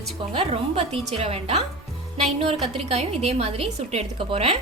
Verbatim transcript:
வச்சுக்கோங்க, ரொம்ப தீச்சிர வேண்டாம். நான் இன்னொரு கத்திரிக்காயும் இதே மாதிரி சுட்டு எடுத்துக்க போகிறேன்.